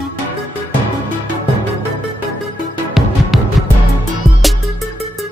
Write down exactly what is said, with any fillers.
(no speech)